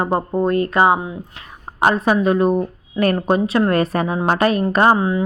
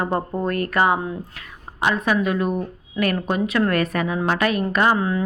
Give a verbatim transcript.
పప్పు ఇక అలసందులు నేను కొంచెం వేసాను అనమాట. ఇంకా